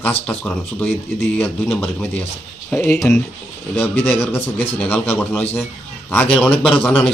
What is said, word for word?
কাজ টাজ করানো শুধু এদিকে দুই নম্বরের মধ্যে আছে। এটা বিধায়কের কাছে গেছি না, কালকা ঘটনা হয়েছে, আগে অনেকবার জানানো